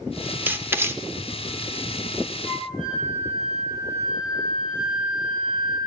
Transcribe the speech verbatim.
(no speech)